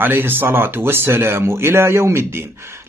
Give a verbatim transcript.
عليه الصلاة والسلام إلى يوم الدين.